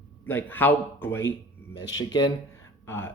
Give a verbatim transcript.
like how great Michigan uh,